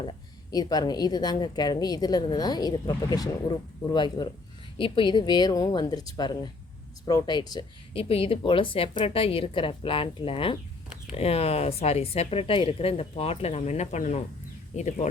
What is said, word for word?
இது பாருங்கள், இது தாங்க கிழங்கு. இதிலிருந்து தான் இது ப்ரொபகேஷன் உரு உருவாகி வரும். இப்போ இது வேரும் வந்துருச்சு பாருங்கள், ஸ்ப்ரவுட் ஆகிடுச்சு. இப்போ இது போல் செப்பரேட்டாக இருக்கிற பிளான்ட்டில் சாரி செப்பரேட்டாக இருக்கிற இந்த பாட்டில் நம்ம என்ன பண்ணணும், இது போல்